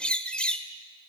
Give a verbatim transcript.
(no speech)